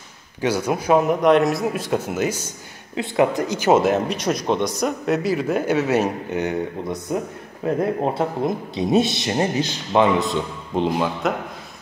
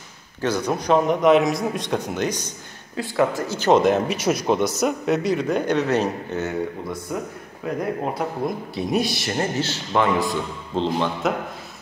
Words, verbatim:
göz atalım. Şu anda dairemizin üst katındayız. Üst katta iki oda, yani bir çocuk odası ve bir de ebeveyn e, odası ve de ortak kullanım genişçene bir banyosu bulunmakta.